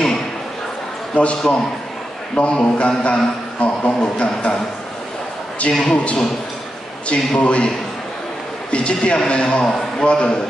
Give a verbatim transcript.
老实讲，拢无简单，吼，拢无简单，真付出，真无用。伫这点呢，吼，我着